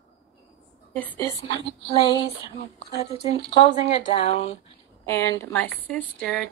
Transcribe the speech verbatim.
This is my place. I'm closing it down. And my sister